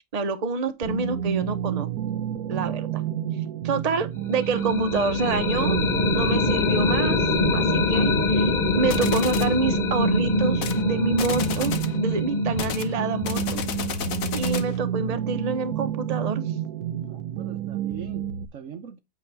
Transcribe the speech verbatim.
Me habló con unos términos que yo no conozco, la verdad. Total, de que el computador se dañó, no me sirvió más, así que me tocó sacar mis ahorritos de mi moto, de mi tan anhelada moto, y me tocó invertirlo en el computador.